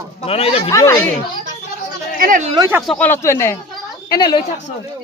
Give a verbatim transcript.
না না এটা ভিডিও এনে লৈ থাকছ কলটো এনে এনে লৈ থাকছ